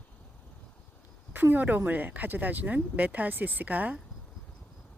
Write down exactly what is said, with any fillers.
풍요로움을 가져다주는 메타시스가